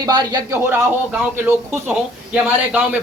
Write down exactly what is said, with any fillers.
बार यज्ञ हो रहा हो, गांव के लोग खुश हों कि हमारे गांव में